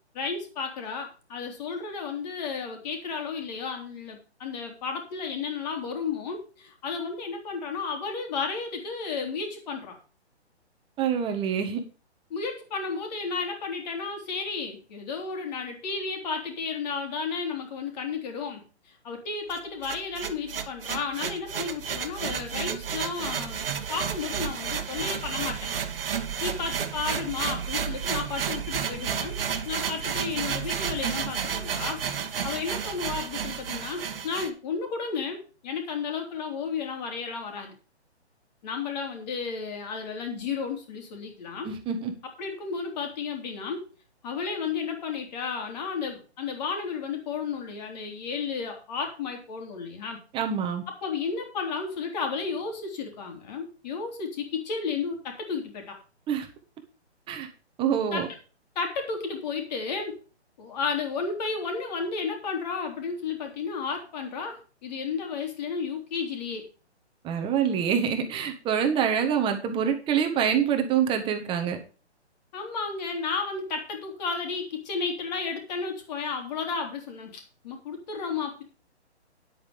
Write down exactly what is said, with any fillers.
Rhymes பார்க்குறா. அத சொல்றத வந்து அவ கேட்குறாளோ இல்லையோ, அந்த அந்த படத்துல என்னென்னலாம் வருமோ, அத வந்து என்ன பண்றான்னா, அவளே வரையதுக்கு முயற்சி பண்றா. பரவாயில்லையே! முயற்சி பண்ணும்போது நான் என்ன பண்ணிட்டேன்னா, சரி ஏதோ ஒரு நான் டிவியே பார்த்துட்டே இருந்தா தானே நமக்கு வந்து கண்ணு கெடும். அவ டிவி பார்த்துட்டு வரைய தானே முயற்சி பண்றா. அதனால என்ன பண்ணி விட்டுட்டேன்னா, ஒரு ரைம்ஸ்லாம் பார்க்கும்போது நான் வந்து தொல்லையே பண்ண மாட்டேன். "நீ பார்த்து பாடுமா" அப்படின்னு சொல்லிட்டு நான் பாட்டுக்கு விட்டுட்டு போயிடுவேன். நான் பாட்டுக்கு என்னோட வீட்டு வேலையெல்லாம் பார்த்துட்டு இருப்பா. அவ என்ன பண்ணுவா அப்படின்னு பார்த்தீங்கன்னா, நான் ஒண்ணு கூடங்க எனக்கு அந்த அளவுக்குலாம் ஓவியம்லாம் வரையலாம் வராது. நம்பலாம் வந்து அதுலலாம் ஜீரோன்னு சொல்லி சொல்லிக்கலாம். அப்படி இருக்கும்போது பார்த்தீங்க அப்படின்னா, அவளே வந்து என்ன பண்ணிட்டான்னா, அந்த அந்த வானவில் வந்து போடணும் இல்லையா? அந்த ஏழு ஆர்க் மாரி போடணும் இல்லையா? ஆமா. அப்ப அவ என்ன பண்ணலாம்னு சொல்லிட்டு அவளே யோசிச்சிருக்காங்க. யோசிச்சு கிச்சன்லேருந்து ஒரு தட்ட தூக்கிட்டு போயிட்டா. ஓ! தட்டு தட்ட தூக்கிட்டு போயிட்டு, அது ஒன் பை ஒன்னு வந்து என்ன பண்றா அப்படின்னு சொல்லி பார்த்தீங்கன்னா, ஆர்க் பண்றா. இது எந்த வயசுலன்னா யூகேஜிலேயே. பரவாயில்லையே! குழந்தை அழகா மத்த பொருட்களையும் பயன்படுத்தவும் கத்துருக்காங்க. ஆமாங்க. நான் வந்து "தட்ட தூக்காதடி, கிச்சன் ஐட்டம்லாம் எடுத்தேன்னு வச்சுக்கோயேன், அவ்வளோதான்" அப்படி சொன்னேன். "அம்மா குடுத்துடுறோம்மா" அப்படி